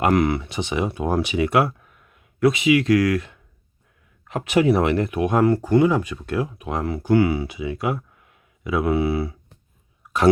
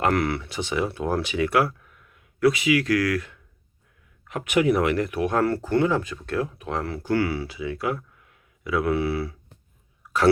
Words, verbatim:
암 쳤어요. 도함 치니까 역시 그 합천이 나와 있네. 도함군을 한번 쳐볼게요. 도함군 쳐주니까 여러분